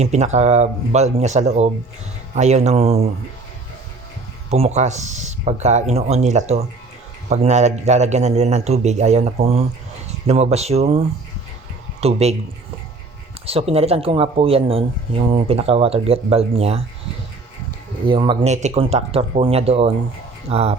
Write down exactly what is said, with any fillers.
Yung pinaka-valve niya sa loob ayaw nang pumukas pagka ino-on nila to. Pag nalalagyan na nila ng tubig, ayaw na pong lumabas yung tubig. So pinalitan ko nga po yan nun, yung pinaka water jet valve niya. Yung magnetic contactor po niya doon, uh,